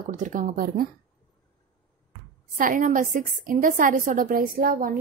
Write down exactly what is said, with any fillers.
கொடுத்திருக்காங்க பாருங்க. Sorry number six. இந்த சாரீஸோட பிரைஸ்ல ஒன்